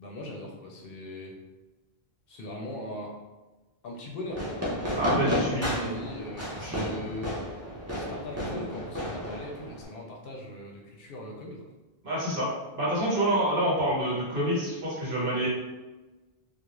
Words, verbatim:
Bah moi j'adore quoi, c'est c'est vraiment un, un petit bonheur. Ah bah je suis. Mon ami, euh, je, je partage avec toi, donc ça va aller et tout, donc c'est vraiment un partage euh, de culture euh, commune. Bah c'est ça. Bah de toute façon, tu vois, là on parle de, de comics, je pense que je vais m'aller